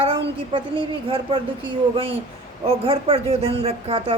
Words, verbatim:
उनकी पत्नी भी घर पर दुखी हो गई और घर पर जो धन रखा था